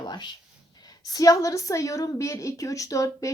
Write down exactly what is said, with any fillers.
var. Siyahları sayıyorum. bir, iki, üç, dört, beş,